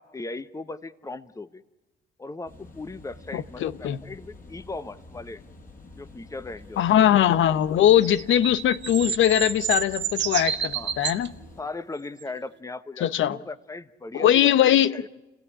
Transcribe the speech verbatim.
AI को बस एक प्रॉम्प्ट दोगे और वो आपको पूरी वेबसाइट, ओके मतलब okay website with e commerce वाले जो फीचर रहेंगे हाँ उसमें, हाँ हाँ वो जितने भी उसमें टूल्स वगैरह भी सारे सब कुछ वो ऐड कर हाँ, देता है ना। सारे प्लगइन्स ऐड अपने आप हो अच्छा जाते अच्छा, हैं, वो वेबसाइट बढ़िया से वही बढ़िया वही बन जाएगी।